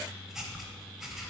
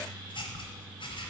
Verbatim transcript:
(no speech)